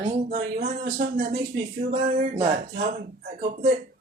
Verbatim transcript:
No, you want to know something that makes me feel better? What? To help me cope with it?